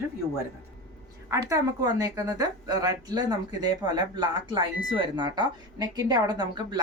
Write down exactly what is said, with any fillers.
ഒരു വ്യൂ വരുന്നത്. അടുത്ത നമുക്ക് വന്നേക്കുന്നത് റെഡിൽ നമുക്ക് ഇതേപോലെ ബ്ലാക്ക് ലൈൻസ് വരുന്ന കേട്ടോ. നെക്കിൻ്റെ അവിടെ നമുക്ക്